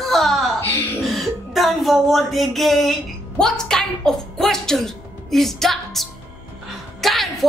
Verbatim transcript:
Done for what again? What kind of questions is that? Time for